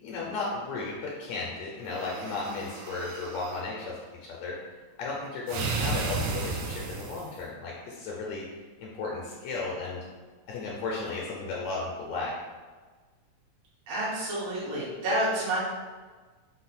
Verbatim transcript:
you know, not rude, but candid, you know, like, not mince words or walk on eggshells with each other, I don't think you're going to have a healthy relationship in the long term. Like, this is a really important skill, and I think unfortunately it's something that a lot of people lack. Absolutely. That's not